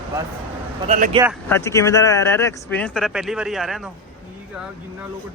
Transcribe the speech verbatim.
ਬਸ ਪਤਾ ਲੱਗਿਆ ਸੱਚ ਕਿਵੇਂ ਦਾ ਰਹਿ ਰਿਹਾ ਐਕਸਪੀਰੀਅੰਸ ਤੇਰਾ ਪਹਿਲੀ ਵਾਰੀ ਆ ਰਿਹਾ ਨੂੰ? ਠੀਕ ਆ, ਜਿੰਨਾ ਲੋਕ